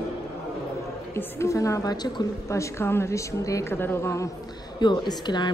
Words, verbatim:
Eski Fenerbahçe Kulüp Başkanları şimdiye kadar olan, yok eskiler